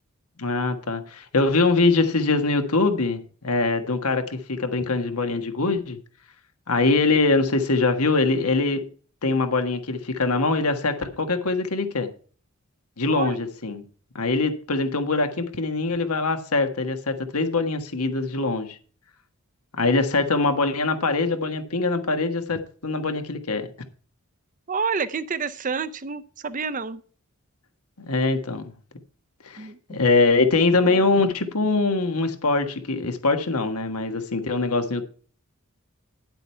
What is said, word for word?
Ah, tá. Eu vi um vídeo esses dias no YouTube, é, de um cara que fica brincando de bolinha de gude. Aí ele, eu não sei se você já viu, ele, ele tem uma bolinha que ele fica na mão, ele acerta qualquer coisa que ele quer, de longe, assim. Aí ele, por exemplo, tem um buraquinho pequenininho, ele vai lá, acerta, ele acerta três bolinhas seguidas de longe. Aí ele acerta uma bolinha na parede, a bolinha pinga na parede e acerta na bolinha que ele quer. Olha, que interessante, não sabia não. É, então. É, e tem também um tipo um, um esporte que. Esporte não, né? Mas assim, tem um negócio no